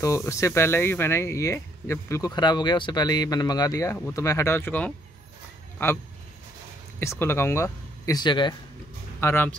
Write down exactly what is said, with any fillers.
तो उससे पहले ही मैंने ये जब बिल्कुल ख़राब हो गया उससे पहले ही मैंने मंगा दिया, वो तो मैं हटा चुका हूँ। अब इसको लगाऊंगा इस जगह आराम